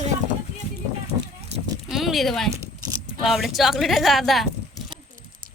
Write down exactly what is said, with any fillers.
দিয়ে দেবো বাপরে চকলেটের গাদা